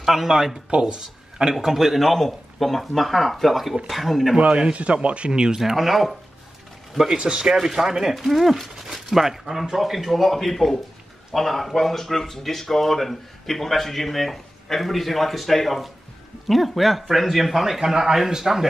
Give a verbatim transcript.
and my pulse, and it was completely normal. But my, my heart felt like it was pounding in my well, chest. Well, you need to stop watching news now. I know. But it's a scary time, isn't it? Mm. Right. And I'm talking to a lot of people on that wellness groups and Discord and people messaging me. Everybody's in like a state of yeah, we are. frenzy and panic, and I, I understand it.